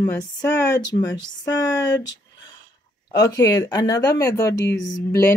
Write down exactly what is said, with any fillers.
massage, massage. Okay, another method is blend